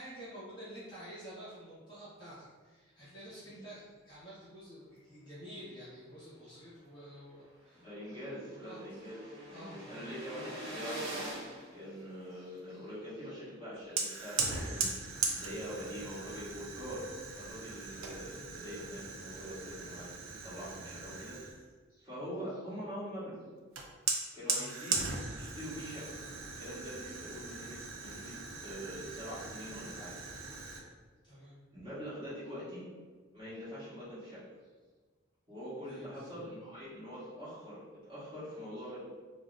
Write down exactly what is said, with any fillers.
حاجه موجوده اللي انت عايزها بقى في المنطقه بتاعتك، هتلاقي نفسك انت عملت جزء جميل، يعني جزء بسيط و انجاز انجاز انا ليا كان كان قريب، كان في مشاكل بقى على الشقه بتاعتي اللي هي قديمه وراجل والجار الراجل زي الناس طلعوا من الشقه، فهو هم معاهم مبلغ كانوا عايزين يشتروا بيه شقه، الكلام ده يمكن سبع سنين ولا حاجه. المبلغ ده دلوقتي ما يندفعش مقدم في شقه، وهو كل اللي حصل ان هو ايه، ان هو اتاخر اتاخر في موضوع